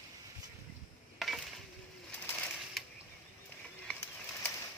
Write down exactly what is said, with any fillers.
(no speech)